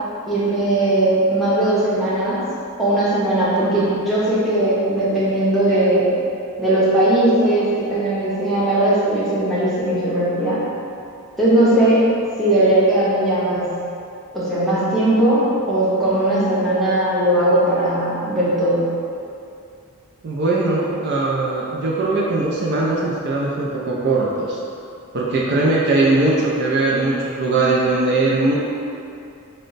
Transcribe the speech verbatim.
irme más de dos semanas o una semana, porque yo sé que dependiendo de, de los países, depende de donde sea, la verdad es que yo soy malísima en geografía. Entonces no sé si debería quedarme ya más, o sea, más tiempo o con una semana lo hago para ver todo. Bueno, ah, yo creo que con dos semanas nos quedamos un poco cortos, porque créeme que hay mucho que ver, muchos lugares donde ir,